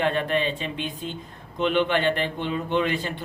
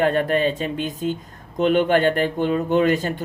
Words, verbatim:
आ जाता है H M B C, कोलो का आ जाता है कोरिलेशन